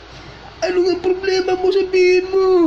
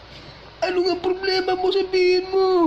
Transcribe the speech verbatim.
Ano nga problema mo, sabihin mo?